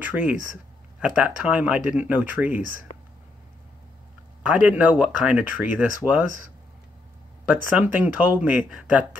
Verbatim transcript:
trees. At that time, I didn't know trees. I didn't know what kind of tree this was, but something told me that